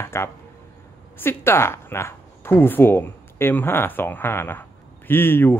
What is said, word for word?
กับซิต้านะผู้โฟม เอ็ม ห้าสองห้า นะ พี ยู